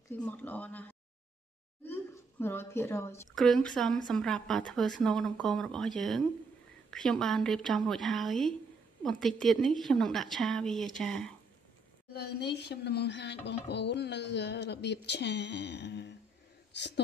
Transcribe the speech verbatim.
คือหมดรอนะร้อยเพียร้อยเครื่องซ้ำสำหรับปลาเทอร์สโนว์น้ำกอมระบอยเยิ้งขยมบานเรียบจอมรวยหายบนติดติดนี้ขยมหนังดาชาวีจ้าเลยนี้ขยมน้ำมันหายบองปูนเนื้อระเบียบชา